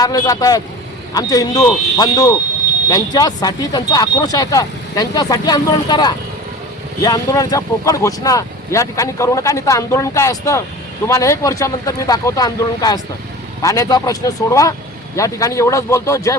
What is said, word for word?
मारले जात आहेत आमचे हिंदू बंधू, त्यांच्यासाठी त्यांचा आक्रोश आहे का? त्यांच्यासाठी आंदोलन करा. या आंदोलनाच्या पोकळ घोषणा या ठिकाणी करू नका. आणि तर आंदोलन काय असतं तुम्हाला एक वर्षानंतर मी दाखवतो आंदोलन काय असतं. पाण्याचा प्रश्न सोडवा. या ठिकाणी एवढंच बोलतो. जय